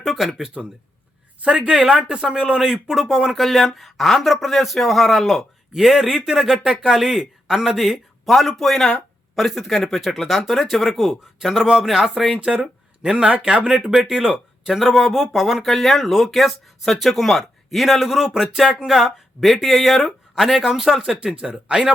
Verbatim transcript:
కనిపిస్తుంది. సరిగ్గా ఇలాంటి సమయంలోనే ఇప్పుడు పవన్ కళ్యాణ్ ఆంధ్రప్రదేశ్ వ్యవహారాల్లో ఏ రీతిన గట్టెక్కాలి అన్నది పాలుపోయిన పరిస్థితి కనిపించట్లేదు. దాంతోనే చివరకు చంద్రబాబుని ఆశ్రయించారు. నిన్న కేబినెట్ భేటీలో చంద్రబాబు, పవన్ కళ్యాణ్, లోకేష్, సత్యకుమార్ ఈ నలుగురు ప్రత్యేకంగా భేటీ అయ్యారు. అనేక అంశాలు చర్చించారు. అయినా